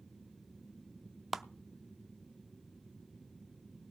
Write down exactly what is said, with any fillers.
(no speech)